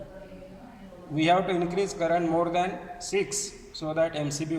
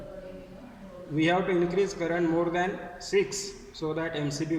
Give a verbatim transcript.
we have to increase current more than six so that M C B